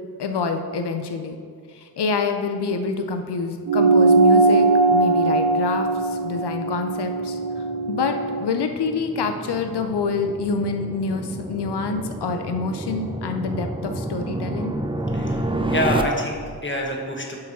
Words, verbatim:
evolve eventually. A I will be able to compose, compose music, maybe write drafts, design concepts, but will it really capture the whole human nuance, nuance or emotion and the depth of storytelling? Yeah, I think A I will push the